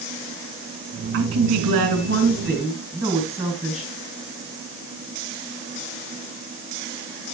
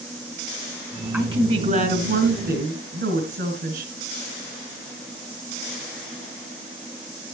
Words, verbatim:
I can be glad of one thing, though it's selfish.